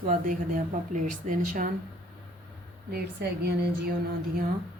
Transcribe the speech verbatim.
ਤੋਂ ਬਾਅਦ ਦੇਖਦੇ ਆਪਾਂ ਪਲੇਟਸ ਦੇ ਨਿਸ਼ਾਨ। ਪਲੇਟਸ ਹੈਗੀਆਂ ਨੇ ਜੀ ਉਹਨਾਂ ਦੀਆਂ